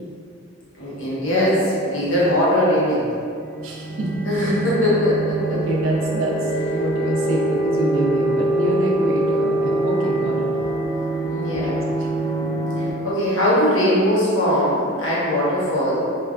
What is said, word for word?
India is either hot or raining. Okay, that's that's what you were saying because you live here, but near the equator. Yeah, okay, got it. Yeah. Okay, how do rainbows form at waterfall?